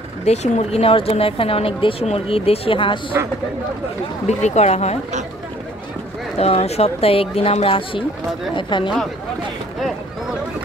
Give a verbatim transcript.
দেশি মুরগি নেওয়ার জন্য এখানে অনেক দেশি মুরগি, দেশি হাঁস বিক্রি করা হয়। তো সপ্তাহে একদিন আমরা আসি এখানে।